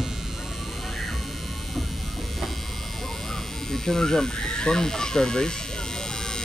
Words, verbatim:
İlker hocam son uçuşlardayız.